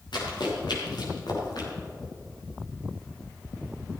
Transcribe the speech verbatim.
(no speech)